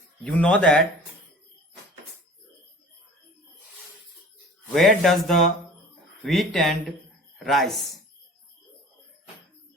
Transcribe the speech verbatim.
you know that where does the wheat and rice